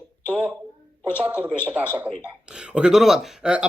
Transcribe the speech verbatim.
তো প্রচার করবে সেটা আশা করি না। ওকে, ধন্যবাদ।